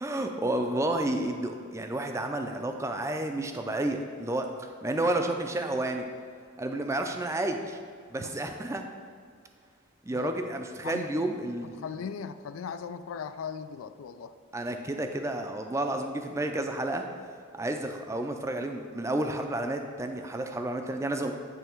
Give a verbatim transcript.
والله إنه يعني واحد عمل علاقة معاه مش طبيعية، اللي هو مع إنه هو لو شافني في الشارع هو يعني أنا ما يعرفش إن أنا عايش، بس أنا يا راجل أنا مش متخيل اليوم ال... هتخليني هتخليني عايز أقوم أتفرج على الحلقة دي دلوقتي والله. أنا كده كده والله العظيم جه في دماغي كذا حلقة عايز أقوم أتفرج عليهم من أول الحرب العالمية الثانية، حلقات الحرب العالمية الثانية دي أنا زوج